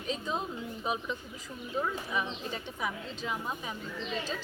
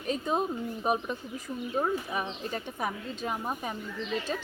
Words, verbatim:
এই তো গল্পটা খুবই সুন্দর, এটা একটা ফ্যামিলি ড্রামা, ফ্যামিলি রিলেটেড।